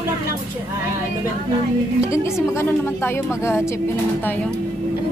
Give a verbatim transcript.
Din kasi magano naman tayo, mag-check uh, naman tayo.